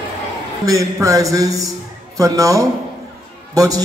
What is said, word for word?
Main prizes for now, but